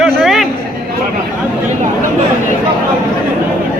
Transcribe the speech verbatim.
Rin!